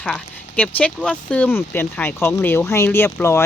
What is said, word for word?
ค่ะเก็บเช็ครั่วซึมเปลี่ยนถ่ายของเหลวให้เรียบร้อย